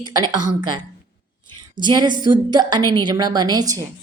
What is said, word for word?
અને અહંકાર. જ્યારે શુદ્ધ અને નિર્મળ બને છે